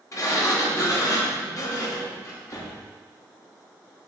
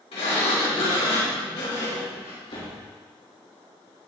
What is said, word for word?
(no speech)